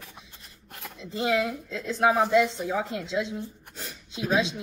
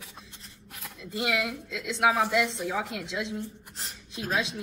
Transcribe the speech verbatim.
And then it's not my best, so y'all can't judge me. She rushed me.